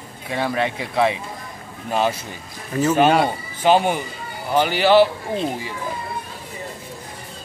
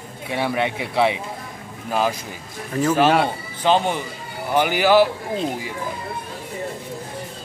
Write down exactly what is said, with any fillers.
跟他们来去盖拿水。三木三木，好你要五月吧。